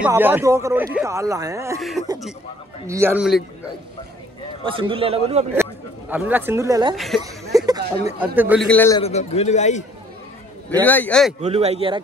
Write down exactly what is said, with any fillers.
बाबा दो करोड़ की कार लाए हैं जी यार मलिक। और सिंदूर ले ला बोलू अपने अपने लाख सिंदूर ले ला। अब तो गोली के ले ले रहा था गोलू भाई गोलू भाई ए गोलू भाई कह रहा